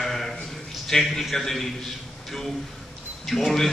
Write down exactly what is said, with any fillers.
tecnica dei più bolle